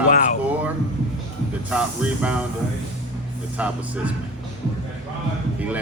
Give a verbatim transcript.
Wow. Scorer, the top rebounder, the top assist man. He